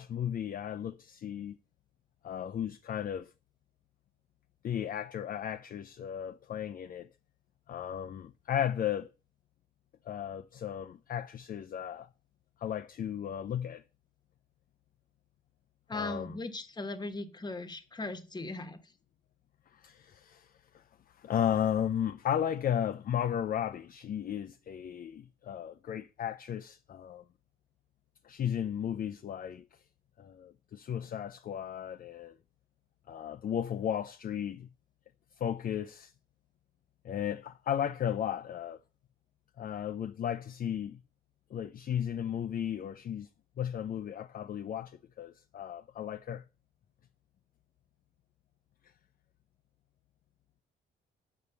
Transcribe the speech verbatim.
movie, I look to see uh, who's kind of the actor uh, actors uh, playing in it. Um, I had the uh, some actresses uh, I like to uh, look at. Um, Um, which celebrity crush crush do you have? um, I like uh, Margot Robbie. She is a uh, great actress. Um, she's in movies like uh, The Suicide Squad and uh, The Wolf of Wall Street, Focus, and I like her a lot. Uh, I would like to see like she's in a movie or she's watching a movie. I probably watch it because uh, I like her.